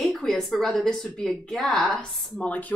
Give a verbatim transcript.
aqueous, but rather this would be a gas molecule.